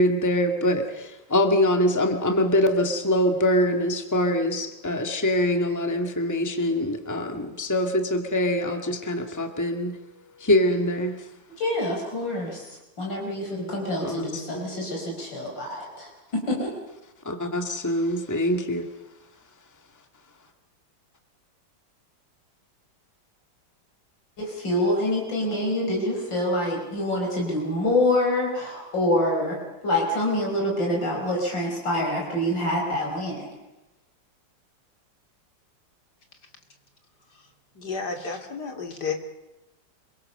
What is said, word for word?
there, but I'll be honest, I'm, I'm a bit of a slow burn as far as uh, sharing a lot of information. Um, so if it's okay, I'll just kind of pop in here and there. Yeah, of course. Whenever you feel compelled to do so, this is just a chill vibe. Awesome, thank you. Did it fuel anything in you? Did you feel like you wanted to do more? Or, like, tell me a little bit about what transpired after you had that win. Yeah, I definitely did.